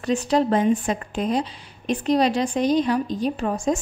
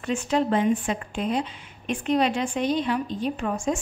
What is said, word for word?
Crystal बन सकते हैं। इसकी वजह से ही हम ये प्रोसेस